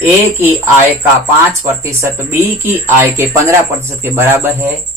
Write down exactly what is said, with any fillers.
ए की आय का पांच प्रतिशत बी की आय के पंद्रह प्रतिशत के बराबर है।